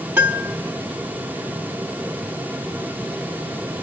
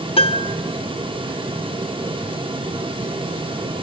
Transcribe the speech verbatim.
(no speech)